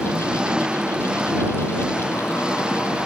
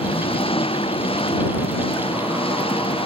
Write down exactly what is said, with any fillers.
(no speech)